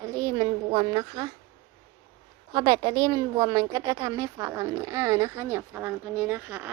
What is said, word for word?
ตอรี่มันบวมนะคะพอแบตเตอรี่มันบวมมันก็จะทำให้ฝาหลังเนี่ยอ่านะคะเนี่ยฝาหลังตัวนี้นะคะ